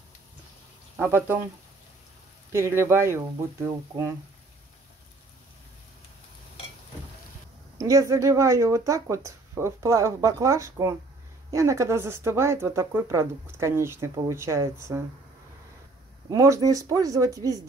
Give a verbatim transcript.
А потом переливаю в бутылку. Я заливаю вот так вот в, в баклажку. И она, когда застывает, вот такой продукт конечный получается. Можно использовать везде.